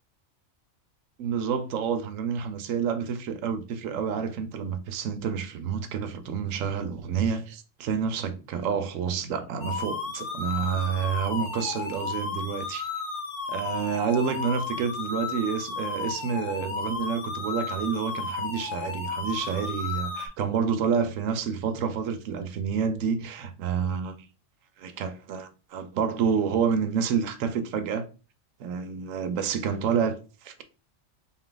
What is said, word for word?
بالظبط اه، الاغاني الحماسيه لا بتفرق قوي، بتفرق قوي. عارف انت لما تحس ان انت مش في المود كده فتقوم مشغل اغنيه، تلاقي نفسك اه خلاص، لا انا فقت، انا هقوم اكسر الاوزان دلوقتي. آه عايز اقول لك ان انا افتكرت دلوقتي اسم, آه اسم المغني اللي انا كنت بقول لك عليه، اللي هو كان حميد الشاعري. حميد الشاعري آه، كان برضو طالع في نفس الفتره، فتره الالفينيات دي. آه كان آه، برضو هو من الناس اللي اختفت فجأة. آه، بس كان طالع